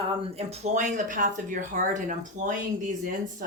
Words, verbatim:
um, employing the path of your heart and employing these insights